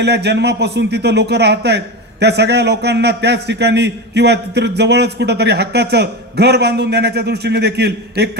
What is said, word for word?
जन्मापासून तिथं लोक राहत आहेत त्या सगळ्या लोकांना त्याच ठिकाणी किंवा तिथे जवळच कुठंतरी हक्काचं घर बांधून देण्याच्या दृष्टीने देखील एक